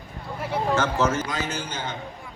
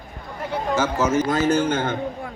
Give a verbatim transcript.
ครับก่อนอีกหน่อยนึงนะครับ